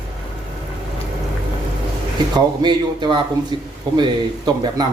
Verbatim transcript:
พริกเขาก็มีอยู่แต่ว่าผมสิผมไม่ได้ต้มแบบน้ำ